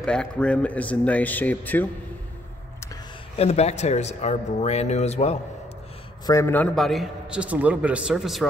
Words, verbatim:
Back rim is in nice shape too. And the back tires are brand new as well. Frame and underbody, just a little bit of surface rust.